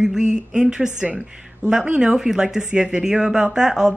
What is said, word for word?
really interesting. Let me know if you'd like to see a video about that. I'll